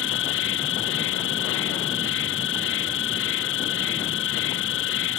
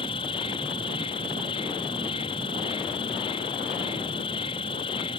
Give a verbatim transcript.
(no speech)